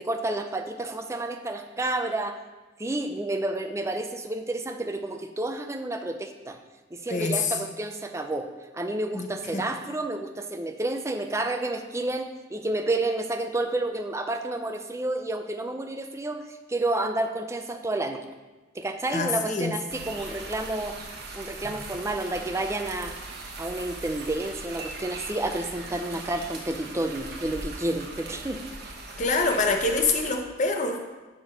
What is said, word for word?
cortan las patitas, ¿cómo se llaman estas? Las cabras. Sí, me, me, me parece súper interesante, pero como que todas hagan una protesta, diciendo ya esta cuestión se acabó. A mí me gusta hacer afro, me gusta hacerme trenza y me carga que me esquilen y que me pelen, me saquen todo el pelo, porque aparte me muere frío y aunque no me moriré frío, quiero andar con trenzas todo el año. ¿Te cacháis? Una cuestión así como un reclamo, un reclamo formal, donde que vayan a, a una intendencia, una cuestión así, a presentar una carta, un petitorio de lo que quieren. Claro, ¿para qué decir los perros?